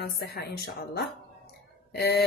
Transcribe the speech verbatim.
صحة إن شاء الله.